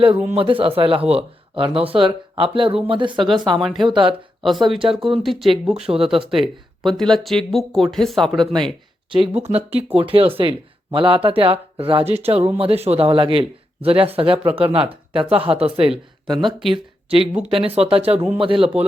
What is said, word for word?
आपल्या रूममध्येच असायला हवं. अर्णव सर आपल्या रूममध्ये सगळं सामान ठेवतात असा विचार करून ती चेकबुक शोधत असते, पण तिला चेकबुक कोठेच सापडत नाही. चेकबुक नक्की कोठे असेल? मला आता त्या राजेशच्या रूममध्ये शोधावं लागेल. जर या सगळ्या प्रकरणात त्याचा हात असेल तर नक्कीच चेकबुक त्याने स्वतःच्या रूममध्ये लपवलं